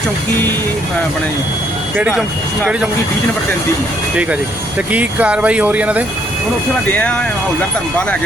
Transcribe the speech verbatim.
ਚੌਂਕੀ ਬਣੇ ਕਿਹੜੀ ਚੌਂਕੀ ਕਿਹੜੀ ਚੌਂਕੀ ਡਿਵੀਜ਼ਨ ਨੰਬਰ ਤਿੰਨ ਦੀ। ਠੀਕ ਹੈ ਜੀ। ਤੇ ਕੀ ਕਾਰਵਾਈ ਹੋ ਰਹੀ ਹੈ ਇਹਨਾਂ ਦੇ? ਹੁਣ ਉੱਥੇ ਮੈਂ ਗਿਆ ਹੌਲਦਾਰ ਧਰਮਪਾਲ ਲੈ ਕੇ